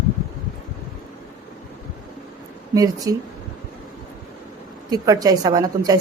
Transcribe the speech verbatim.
मिरची तिखटच्या हिशोबानं तुमच्या